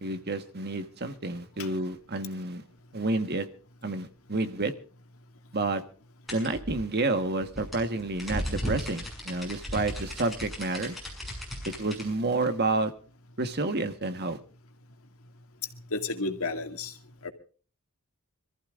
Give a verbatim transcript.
You just need something to unwind it. I mean, wind with. But the Nightingale was surprisingly not depressing. You know, despite the subject matter, it was more about resilience and hope. That's a good balance.